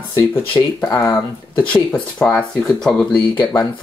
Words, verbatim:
super cheap. Um, the cheapest price you could probably get one